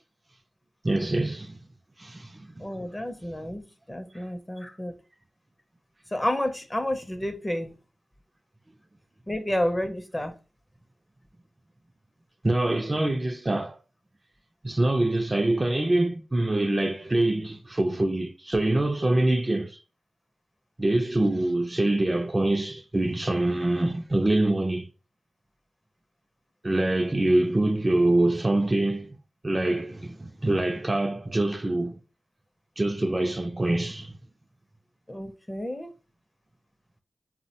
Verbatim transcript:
Yes, yes. Oh, that's nice. That's nice. That's good. So how much how much do they pay? Maybe I'll register. No, it's not register. It's not register. You can even mm, like play it for free. So you know, so many games they used to sell their coins with some real money. Like you put your something like like card just to just to buy some coins. Okay.